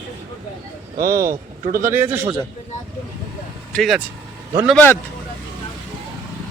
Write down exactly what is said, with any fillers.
ও টোটো দাঁড়িয়ে আছে সোজা, ঠিক আছে, ধন্যবাদ।